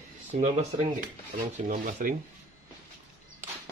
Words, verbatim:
sembilan belas ring deh, tolong sembilan belas ring.